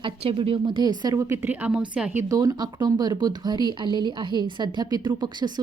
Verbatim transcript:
आजच्या व्हिडिओमध्ये सर्व पितृ अमावस्या ही दोन ऑक्टोबर बुधवारी आलेली आहे. सध्या पितृपक्ष